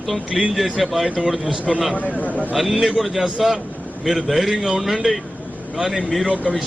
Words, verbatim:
మొత్తం క్లీన్ చేసే బాధ్యత కూడా తీసుకున్నాను. అన్ని కూడా చేస్తా, మీరు ధైర్యంగా ఉండండి. కానీ మీరు ఒక విషయం